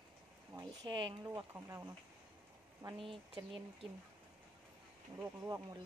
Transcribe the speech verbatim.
หอยแครงลวกของเราเนาะวันนี้จะเรียนกินลวกลวกหมด